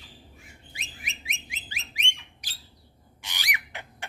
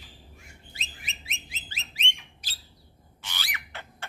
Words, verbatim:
(no speech)